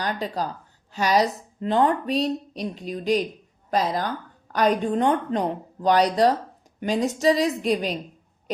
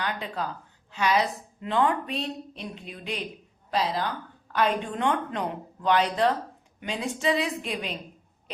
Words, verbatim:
Karnataka has not been included. Para, I do not know why the minister is giving